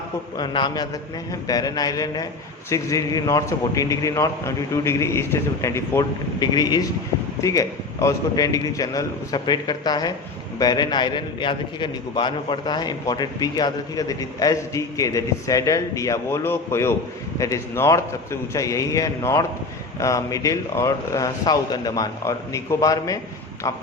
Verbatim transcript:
आपको नाम याद रखने हैं। बैरन आइलैंड है, सिक्स डिग्री नॉर्थ से fourteen degree north, twenty two degree east से ट्वेंटी फोर डिग्री ईस्ट, ठीक है, और उसको टेन डिग्री चैनल सेपरेट करता है। बैरन आइलैंड याद रखिएगा निकोबार में पड़ता है। इंपॉर्टेंट पी याद रखिएगा, दैट इज एस डी के, that is saddle डियावोलो कोयो, that is north, सबसे ऊंचा यही है, नॉर्थ, मिडिल और साउथ अंडमान। और निकोबार में आप